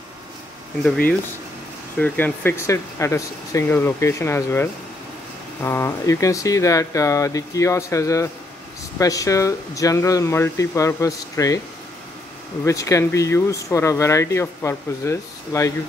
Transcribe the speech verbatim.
in the wheels, so you can fix it at a single location as well. Uh, you can see that uh, the kiosk has a special general multi-purpose tray which can be used for a variety of purposes. Like you